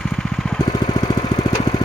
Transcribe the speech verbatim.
(no speech)